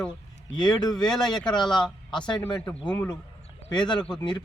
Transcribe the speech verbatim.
ఏడు వేల ఎకరాల అసైన్మెంట్ భూములు పేదలకు నిరుపేద